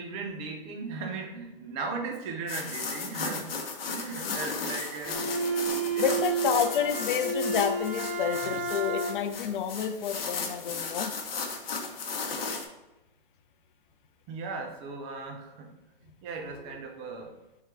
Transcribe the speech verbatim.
Children dating? I mean, nowadays children are dating. That's like, uh, But the cartoon is based on Japanese culture, so it might be normal for them. I don't know. yeah, so, uh, yeah, it was kind of a